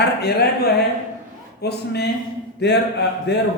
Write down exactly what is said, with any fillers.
our era जो है उसमें देयर देयर